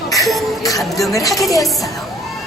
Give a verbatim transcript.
큰 감동을 하게 되었어요.